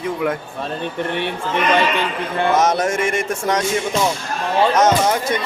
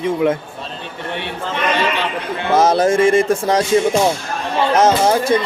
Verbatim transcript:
Jubel. Pala rin rito sa nasip ito. Ah, ah,